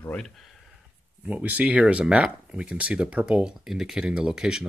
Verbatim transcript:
What we see here is a map. We can see the purple indicating the location